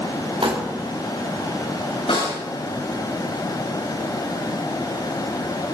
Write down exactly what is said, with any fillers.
(no speech)